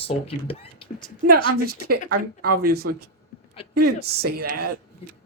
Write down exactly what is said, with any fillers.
Soak you back. No, I'm just kidding. I'm obviously. He didn't say that.